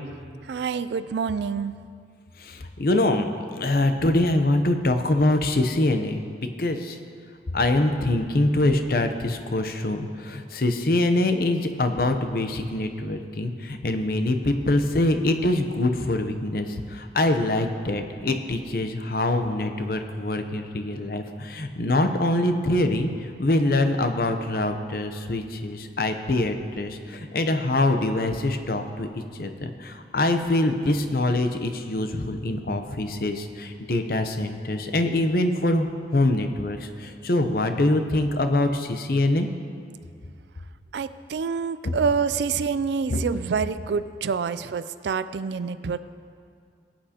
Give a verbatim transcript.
Hi, good morning. You know, uh, today I want to talk about C C N A because I am thinking to start this course soon. C C N A is about basic networking, and many people say it is good for business. I like that it teaches how network work in real life. Not only theory, we learn about routers, switches, I P address, and how devices talk to each other. I feel this knowledge is useful in offices, data centers, and even for home networks. So, what do you think about C C N A? I think uh, C C N A is a very good choice for starting a network